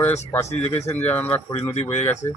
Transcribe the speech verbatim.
পাশেই দেখেছেন যে আমরা খড়ি নদী বয়ে গেছে।